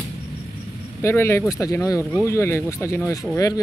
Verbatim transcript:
Pero el ego está lleno de orgullo, el ego está lleno de soberbia.